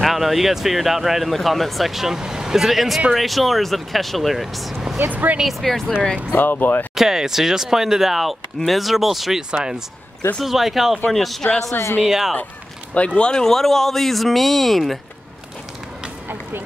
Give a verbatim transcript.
I don't know, you guys figured out right in the comment section. Is it inspirational or is it Kesha lyrics? It's Britney Spears lyrics. Oh boy. Okay, so you just pointed out miserable street signs. This is why California stresses me out. Like what do, what do all these mean? I think